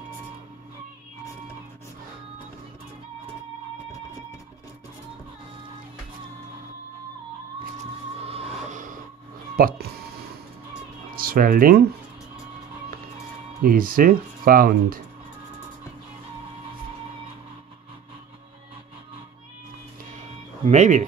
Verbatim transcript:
But swelling is found. Maybe